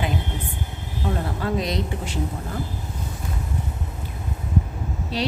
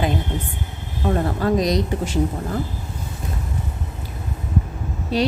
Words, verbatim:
Pineapples. அவ்வளோதான். வாங்க eighth question போகலாம்.